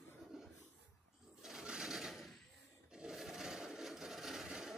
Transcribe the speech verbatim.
(no speech)